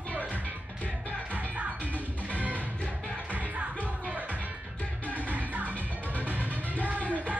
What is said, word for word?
(no speech)